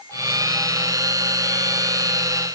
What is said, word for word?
(no speech)